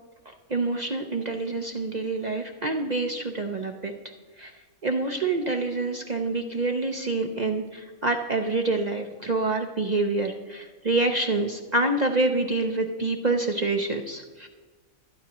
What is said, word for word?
emotional intelligence in daily life and ways to develop it. Emotional intelligence can be clearly seen in our everyday life through our behavior, reactions, and the way we deal with people situations.